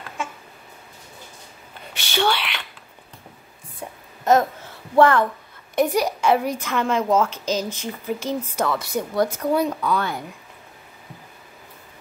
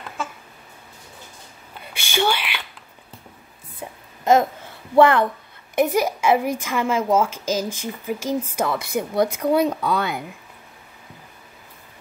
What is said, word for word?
Sure. So, oh, wow. Is it every time I walk in, she freaking stops it? What's going on?